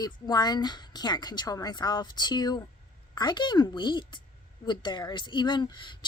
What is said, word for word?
one, can't control myself. Two, I gain weight with theirs. Even